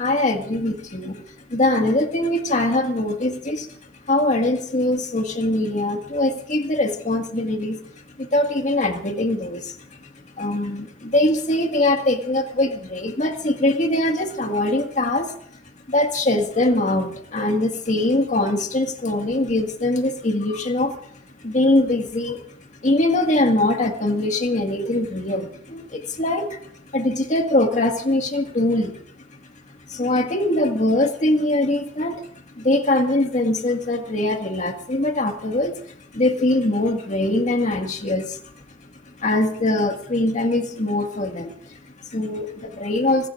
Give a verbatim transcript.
I agree with you. The another thing which I have noticed is how adults use social media to escape the responsibilities without even admitting those. Um, they say they are taking a quick break, but secretly they are just avoiding tasks that stress them out. And the same constant scrolling gives them this illusion of being busy, even though they are not accomplishing anything real. It's like a digital procrastination tool. So I think the worst thing here is that they convince themselves that they are relaxing, but afterwards they feel more drained and anxious as the screen time is more for them. So the brain also